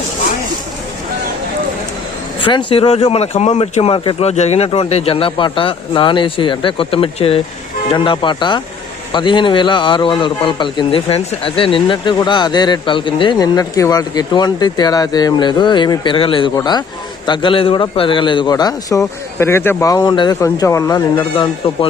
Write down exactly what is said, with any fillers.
Friends, ఈరోజు మన ఖమ్మం మిర్చి మార్కెట్లో జరిగినటువంటి జెండా పాట నాన్ ఏసీ అంటే కొత్త మిర్చి జెండా పాట పదిహేను వేల ఆరు వందల రూపాయలు పలికింది ఫ్రెండ్స్. అయితే నిన్నటి కూడా అదే రేట్ పలికింది. నిన్నటికి వాటికి ఎటువంటి తేడా అయితే ఏం లేదు, ఏమీ పెరగలేదు కూడా, తగ్గలేదు కూడా, పెరగలేదు కూడా. సో పెరిగితే బాగుండేది కొంచెం అన్నా నిన్నటి దాంతో